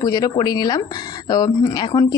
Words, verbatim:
পুজোটা করে নিলাম। তো এখন কি